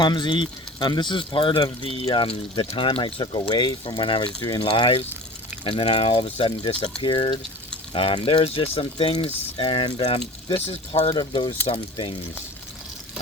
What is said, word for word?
clumsy. Um, this is part of the um, the time I took away from when I was doing lives, and then I all of a sudden disappeared. Um, there's just some things, and um, this is part of those some things.